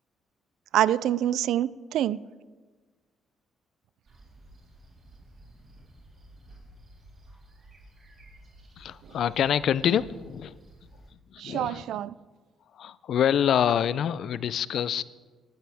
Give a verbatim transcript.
Are you thinking the same thing? Uh, can I continue? Sure, sure. Well, uh, you know, we discussed